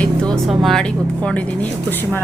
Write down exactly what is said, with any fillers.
ಇತ್ತು. ಸೊ ಮಾಡಿ ಕುತ್ಕೊಂಡಿದ್ದೀನಿ. ಖುಷಿ